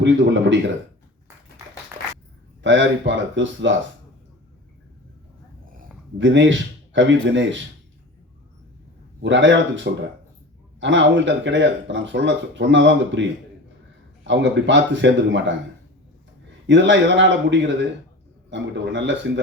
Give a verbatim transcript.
புரிந்து கொள்ள முடிகிறது. தயாரிப்பாளர் கிறிஸ்துதாஸ், தினேஷ், கவி தினேஷ் ஒரு அடையாளத்துக்கு சொல்கிறேன். ஆனால் அவங்கள்ட்ட அது கிடையாது. இப்போ நான் சொல்ல சொன்னால் தான் அது புரியும். அவங்க அப்படி பார்த்து சேர்ந்துக்க மாட்டாங்க. இதெல்லாம் எதனால் முடிகிறது? நம்மகிட்ட ஒரு நல்ல சிந்தனை